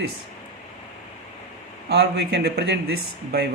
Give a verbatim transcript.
this, or we can represent this by